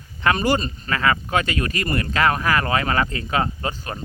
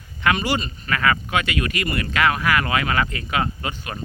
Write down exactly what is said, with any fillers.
ทำรุ่นนะครับก็จะอยู่ที่ หนึ่งหมื่นเก้าพันห้าร้อย มารับเองก็ลดส่วน